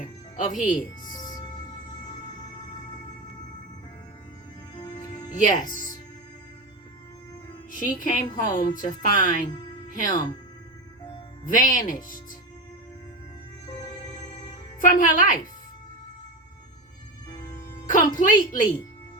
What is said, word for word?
of his. Yes, she came home to find him vanished from her life completely.